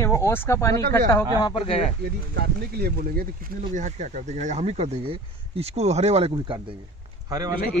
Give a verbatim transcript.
वो ओस का पानी इकट्ठा होकर वहाँ पर गया। यदि काटने के लिए बोलेंगे तो कितने लोग यहाँ क्या कर देंगे, हम ही कर देंगे, इसको हरे वाले को भी काट देंगे। हरे वाले